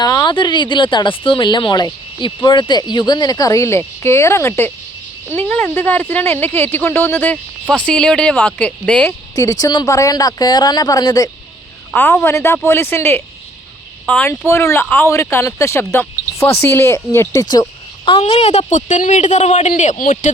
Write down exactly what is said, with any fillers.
യാതൊരു രീതിയിലുള്ള തടസ്സവുമില്ല മോളെ. ഇപ്പോഴത്തെ യുഗം നിനക്കറിയില്ലേ? കേറങ്ങട്ട്. നിങ്ങൾ എന്ത് കാര്യത്തിനാണ് എന്നെ കയറ്റിക്കൊണ്ടുപോകുന്നത്? ഫസീലയുടെ വാക്ക്. ദേ തിരിച്ചൊന്നും പറയണ്ട, കേറാനാ പറഞ്ഞത്. ആ വനിതാ പോലീസിൻ്റെ ആൺപോലുള്ള ആ ഒരു കനത്ത ശബ്ദം ഫസീലയെ ഞെട്ടിച്ചു. അങ്ങനെ അതാ പുത്തൻ വീട് തറവാടിൻ്റെ മുറ്റത്ത്